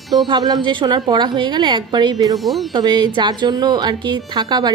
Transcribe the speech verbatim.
তো ভাবলাম যে সোনার পড়া হয়ে গেলে একবারেই বেরোবো, তবে যার জন্য আর কি থাকা